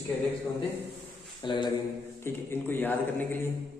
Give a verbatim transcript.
इसके एडेक्स कौन थे, अलग अलग। ठीक है, इनको याद करने के लिए